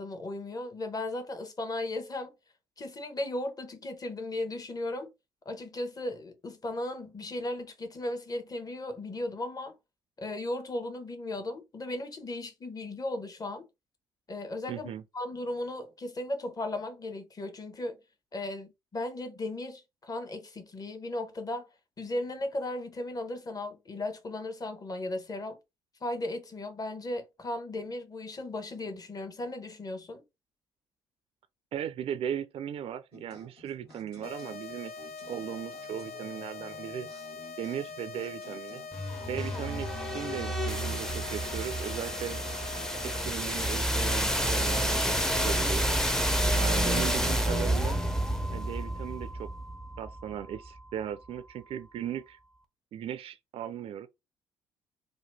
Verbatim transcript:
uymuyor ve ben zaten ıspanağı yesem kesinlikle yoğurtla tüketirdim diye düşünüyorum. Açıkçası ıspanağın bir şeylerle tüketilmemesi gerektiğini biliyor biliyordum ama, eee, yoğurt olduğunu bilmiyordum. Bu da benim için değişik bir bilgi oldu şu an. Eee, Hı özellikle hı. kan durumunu kesinlikle toparlamak gerekiyor. Çünkü, eee, bence demir, kan eksikliği bir noktada üzerine ne kadar vitamin alırsan al, ilaç kullanırsan kullan ya da serum fayda etmiyor. Bence kan, demir bu işin başı diye düşünüyorum. Sen ne düşünüyorsun? Evet, bir de D vitamini var. Yani bir sürü vitamin var ama bizim eksik olduğumuz çoğu vitaminlerden biri demir ve D vitamini. D vitamini eksikliğini de vücudumuza çok yaşıyoruz. Özellikle kış döneminde oluşan benim bildiğim kadarıyla e, D vitamini de çok rastlanan eksiklikler arasında. Çünkü günlük güneş almıyoruz.